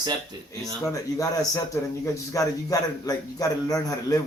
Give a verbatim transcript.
accept it. You it's know? gonna you gotta accept it, and you just gotta you gotta like you gotta learn how to live